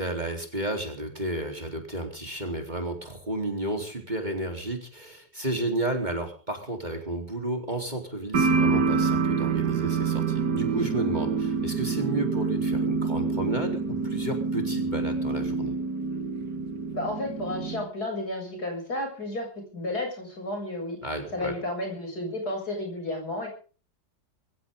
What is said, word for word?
À la S P A, j'ai adopté, heu, j'ai adopté un petit chien, mais vraiment trop mignon, super énergique. C'est génial, mais alors par contre avec mon boulot en centre-ville, c'est vraiment pas simple d'organiser ses sorties. Du coup, je me demande, est-ce que c'est mieux pour lui de faire une grande promenade ou plusieurs petites balades dans la journée? Bah, en fait, pour un chien plein d'énergie comme ça, plusieurs petites balades sont souvent mieux, oui. Aïe, Ça va ouais. lui permettre de se dépenser régulièrement